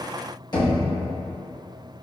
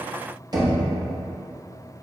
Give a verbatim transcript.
(no speech)